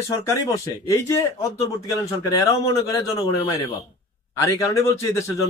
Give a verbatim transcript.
সরকারই বসে, এই যে অন্তর্বর্তীকালীন সরকার, এরাও মনে করে জনগণের মাইরে বাপ। আর এই কারণে বলছি এই দেশের